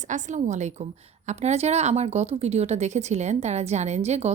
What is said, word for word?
আসসালামু আলাইকুম। আপনারা যারা আমার গত ভিডিওটা দেখেছিলেন তারা জানেন যে গত